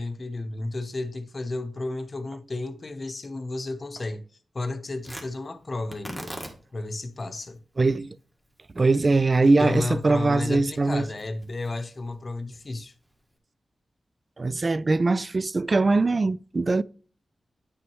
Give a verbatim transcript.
Tem período. Então você tem que fazer provavelmente algum tempo e ver se você consegue. Fora que você tem que fazer uma prova ainda, pra ver se passa. Pois, pois é, aí a- Então é essa a prova prova às mais vezes para aplicada. É, eu acho que é uma prova difícil. Pois é, bem mais difícil do que o Enem. Então,